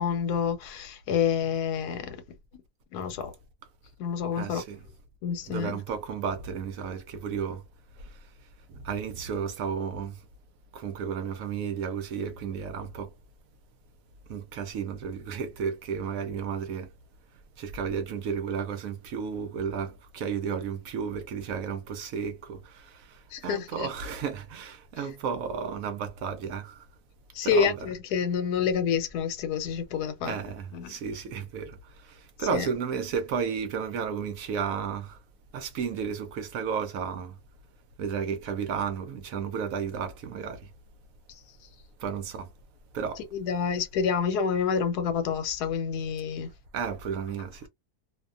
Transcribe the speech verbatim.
mondo, e non lo so, non lo so come Eh farò, sì, dovrei un onestamente. po' combattere, mi sa, perché pure io all'inizio stavo comunque con la mia famiglia così e quindi era un po' un casino, tra virgolette, perché magari mia madre cercava di aggiungere quella cosa in più, quella cucchiaio di olio in più perché diceva che era un po' secco. È un po', è un po' una battaglia, eh. Sì, Però anche vabbè. perché non, non le capiscono queste cose, c'è poco da fare. Eh, sì, sì, è vero. Però Sì. secondo me se poi piano piano cominci a, a spingere su questa cosa, vedrai che capiranno, cominceranno pure ad aiutarti magari. Poi non so. Però, Sì, dai, speriamo. Diciamo che mia madre è un po' capatosta, quindi... eh, pure la mia, sì.